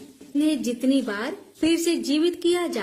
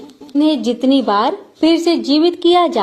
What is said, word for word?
उन्हें जितनी बार फिर से जीवित किया जा